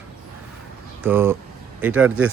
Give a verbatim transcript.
তো এটার যে